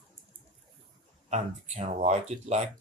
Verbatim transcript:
And we can write it like